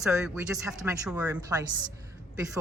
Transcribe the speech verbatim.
So we just have to make sure we're in place before